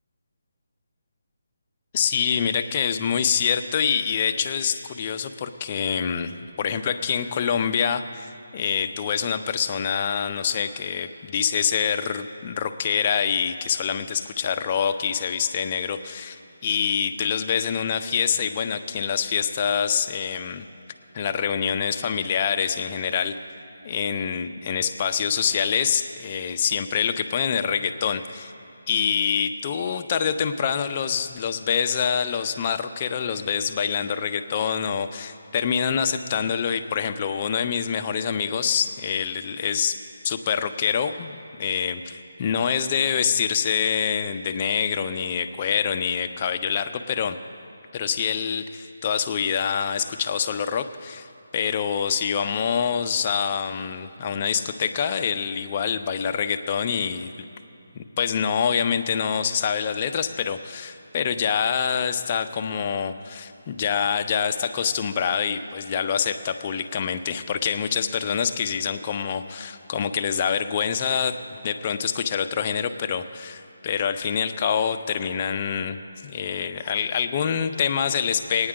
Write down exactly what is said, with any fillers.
Sí, mira que es muy cierto y, y de hecho es curioso porque, mm, por ejemplo, aquí en Colombia, eh, tú ves una persona, no sé, que dice ser rockera y que solamente escucha rock y se viste de negro y tú los ves en una fiesta y bueno, aquí en las fiestas, em, en las reuniones familiares y en general en, en espacios sociales, eh, siempre lo que ponen es reggaetón. Y tú tarde o temprano los, los ves a los más rockeros, los ves bailando reggaetón o terminan aceptándolo. Y por ejemplo, uno de mis mejores amigos, él es súper rockero, eh, no es de vestirse de negro, ni de cuero, ni de cabello largo, pero, pero sí él toda su vida ha escuchado solo rock. Pero si vamos a, a una discoteca, él igual baila reggaetón y pues no, obviamente no se sabe las letras, pero, pero ya está como, ya, ya está acostumbrado y pues ya lo acepta públicamente, porque hay muchas personas que sí son como, como que les da vergüenza de pronto escuchar otro género, pero, pero al fin y al cabo terminan, eh, al- algún tema se les pega